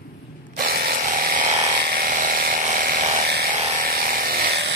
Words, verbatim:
(no speech)